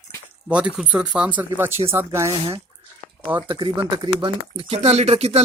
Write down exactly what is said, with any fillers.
बहुत ही खूबसूरत farm. Sir के पास छः सात गायें हैं और तकरीबन तकरीबन कितना लीटर कितना